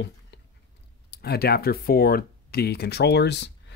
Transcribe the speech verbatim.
adapter for the controllers.